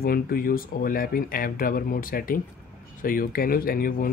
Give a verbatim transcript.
want to use overlap in app driver mode setting, so you can use, and you want